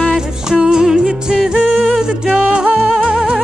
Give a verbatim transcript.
I'd have shown you to the door.